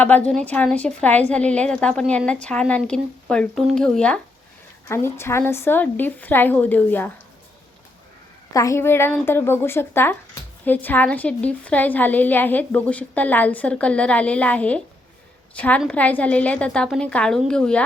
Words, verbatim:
या बाजूने छान असे फ्राय झालेले आहेत. आता आपण यांना छान आणखीन पलटून घेऊया आणि छान असं डीप फ्राय होऊ देऊया. काही वेळानंतर बघू शकता हे छान असे डीप फ्राय झालेले आहेत. बघू शकता लालसर कलर आलेला आहे. छान फ्राय झालेले आहेत. आता आपण हे काढून घेऊया.